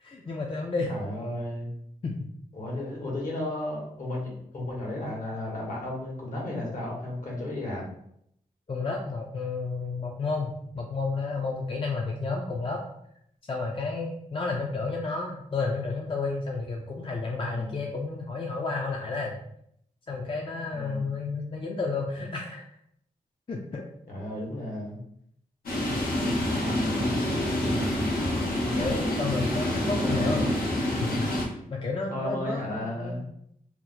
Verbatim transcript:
Nhưng mà tôi không đi. Trời ơi. Ủa, nhưng- ủa tự nhiên nó ủa mà ủa mà nhỏ đấy là là là, là bạn ông cùng lớp hay là sao, ông hay ông quen chỗ đi làm? Cùng lớp một một môn, một môn đó là môn kỹ năng làm việc nhóm cùng lớp. Xong rồi cái nó làm nhóm trưởng nhóm nó, tôi làm nhóm trưởng nhóm tôi, xong rồi kiểu cũng thầy dặn bài này kia, cũng hỏi hỏi qua hỏi lại đấy. Xong cái nó Ừ. nó, nó dính tôi luôn. Trời ơi đúng là. Kiểu con người nó có con người không, mà kiểu nó Thôi nó ông ơi nó hả.